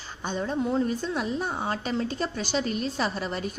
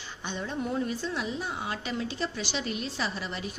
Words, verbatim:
அதோட மூணு விசில் நல்லா ஆட்டோமேட்டிக்காக ப்ரெஷர் ரிலீஸ் ஆகிற வரைக்கும்